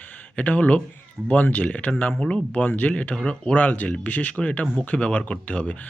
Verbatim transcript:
এটা হলো বনজেল, এটার নাম হলো বনজেল, এটা হলো ওরাল জেল, বিশেষ করে এটা মুখে ব্যবহার করতে হবে।